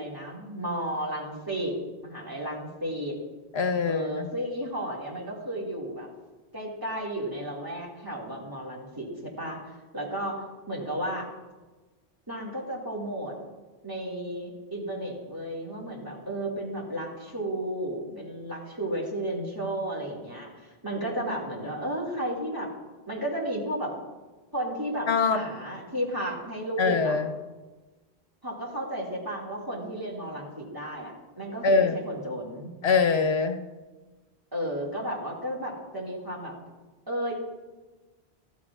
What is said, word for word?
เลยนะมอรังสิตมหาลัยรังสิตเออเออซึ่งอีหอเนี่ยมันก็คืออยู่แบบใกล้ๆอยู่ในละแวกแถวแบบมอรังสิตใช่ปะแล้วก็เหมือนกับว่านางก็จะโปรโมทในอินเทอร์เน็ตเลยว่าเหมือนแบบเออเป็นแบบลักชูเป็นลักชูเรสซิเดนเชียลอะไรอย่างเงี้ยมันก็จะแบบเหมือนว่าเออใครที่แบบมันก็จะมีพวกแบบคนที่แบบชอบหาที่พักให้ลูเอกอ่ะอพอก็เข้าใจใช่ปะว่าคนที่เรียนมอรังสิตได้อ่ะแม่งก็เอคือไม่ใช่คอนจน เออเออก็แบบว่าก็แบบจะมีความแบบเออ